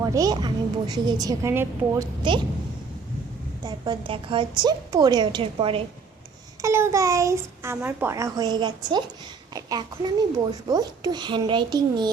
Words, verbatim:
পরে আমি বসে গেছি এখানে পড়তে। তারপর দেখা হচ্ছে পড়ে ওঠার পরে। হ্যালো গাইস, আমার পড়া হয়ে গেছে আর এখন আমি বসবো একটু হ্যান্ডরাইটিং নিয়ে।